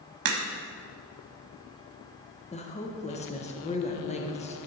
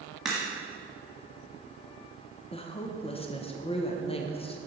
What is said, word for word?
The hopelessness grew at length.